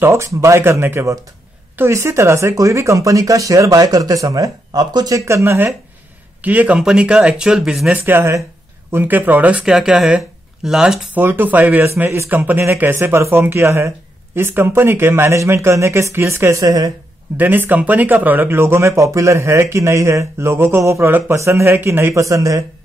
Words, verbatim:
Stocks bye करने के वक्त। तो इसी तरह से कोई भी कंपनी का शेयर बाय करते समय आपको चेक करना है कि ये कंपनी का एक्चुअल बिजनेस क्या है, उनके प्रोडक्ट्स क्या क्या है, last four to five years में इस कंपनी ने कैसे परफॉर्म किया है, इस कंपनी के मैनेजमेंट करने के स्किल्स कैसे है, देन इस कंपनी का प्रोडक्ट लोगों में पॉपुलर है कि नहीं है, लोगों को वो प्रोडक्ट पसंद है कि नहीं पसंद है,